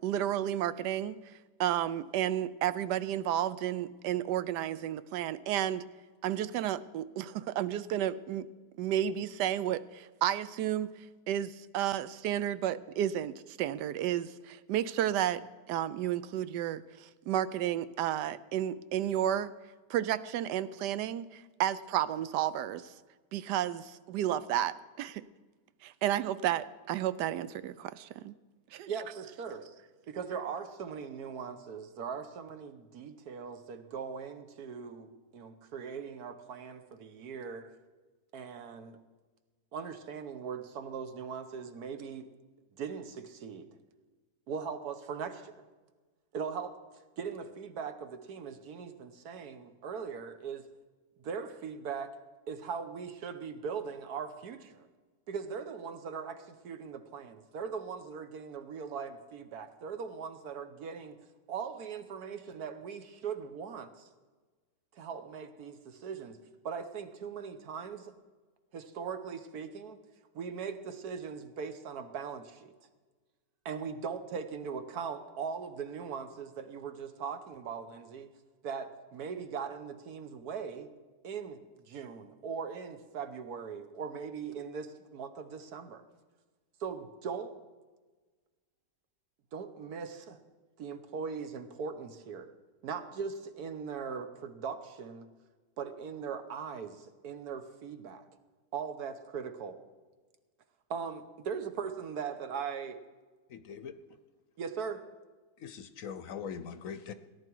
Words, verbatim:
literally marketing, um, and everybody involved in, in organizing the plan. And I'm just gonna, I'm just gonna m maybe say what I assume is uh, standard, but isn't standard, is make sure that um, you include your marketing uh, in, in your projection and planning as problem solvers, because we love that. And I hope that, I hope that answered your question. Yeah, for sure. Because there are so many nuances, there are so many details that go into, you know, creating our plan for the year, and understanding where some of those nuances maybe didn't succeed will help us for next year. It'll help getting the feedback of the team, as Jeannie's been saying earlier, is their feedback is how we should be building our future. Because they're the ones that are executing the plans. They're the ones that are getting the real-time feedback. They're the ones that are getting all the information that we should want to help make these decisions. But I think too many times, historically speaking, we make decisions based on a balance sheet. And we don't take into account all of the nuances that you were just talking about, Lindsay, that maybe got in the team's way in June or in February or maybe in this month of December. So don't, don't miss the employee's importance here, not just in their production, but in their eyes, in their feedback. All of that's critical. Um, there's a person that, that I... Hey, David. Yes, sir. This is Joe. How are you, my great day?